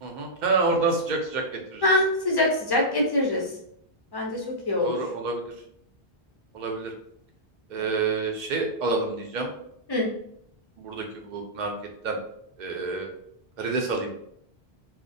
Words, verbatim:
Hı hı. Ha, oradan sıcak sıcak getiririz. Heh, sıcak sıcak getiririz. Bence çok iyi Doğru, olur. olabilir. Olabilir. Ee, şey alalım diyeceğim. Hı. Buradaki bu marketten ee, karides alayım.